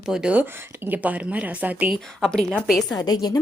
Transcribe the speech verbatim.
போது இங்கே பாருமா ராசாத்தி அப்படிலாம் பேசாத, என்ன